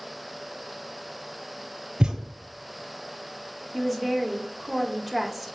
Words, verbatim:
He was very poorly dressed,